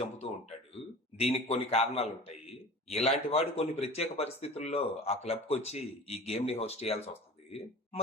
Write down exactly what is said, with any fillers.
చంపుతూ ఉంటాడు. దీనికి కొన్ని కారణాలు ఉంటాయి. ఇలాంటి వాడు కొన్ని ప్రత్యేక పరిస్థితుల్లో ఆ క్లబ్ కి వచ్చి ఈ గేమ్ ని హోస్ట్ చేయాల్సి వస్తుంది.